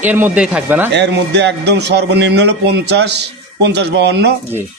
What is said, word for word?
এর মধ্যেই থাকবে না? এর মধ্যে একদম সর্বনিম্ন হলো পঞ্চাশ পঞ্চাশ বাউন্ন